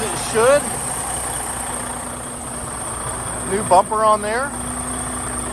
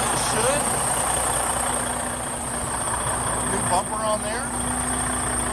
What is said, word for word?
Should. New bumper on there.